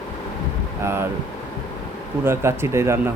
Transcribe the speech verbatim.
আর পুরা কাচ্চিটাই রান্না